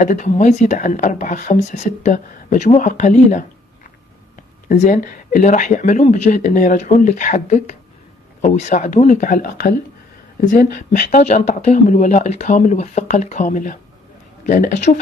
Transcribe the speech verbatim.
عددهم ما يزيد عن أربعة خمسة ستة، مجموعة قليلة. زين، اللي راح يعملون بجهد إنه يرجعون لك حقك أو يساعدونك على الأقل، زين، محتاج أن تعطيهم الولاء الكامل والثقة الكاملة، لأن أشوف